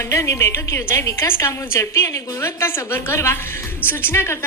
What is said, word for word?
મંડળની બેઠક યોજાઈ વિકાસ કામો ઝડપી અને ગુણવત્તાસભર કરવા સૂચના કરતા